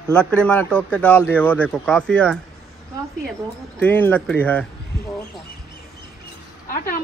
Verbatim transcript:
लकड़ी मैंने टोक के डाल दिया, वो देखो काफी है, काफी है, बहुत तीन लकड़ी है, बहुत है। आटा